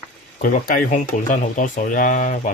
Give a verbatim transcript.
佢個雞胸本身好多水啦，或